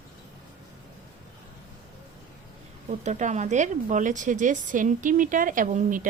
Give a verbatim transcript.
উত্তরটা আমাদের বলেছে যে সেন্টিমিটার এবং মিটার।